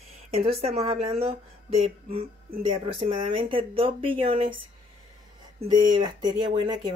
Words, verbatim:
Entonces estamos hablando de, de aproximadamente dos billones de bacteria buena que